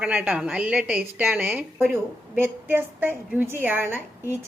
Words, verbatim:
കേട്ടോ, നല്ല ടേസ്റ്റാണ്. ഒരു വ്യത്യസ്ത രുചിയാണ് ഈ